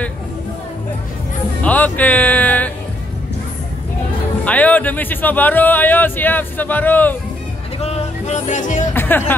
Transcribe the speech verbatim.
Oke. Ayo demi siswa baru, ayo siap siswa baru. Nanti kalau kalau berhasil